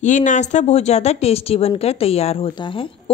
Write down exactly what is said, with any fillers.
ये नाश्ता बहुत ज़्यादा टेस्टी बनकर तैयार होता है।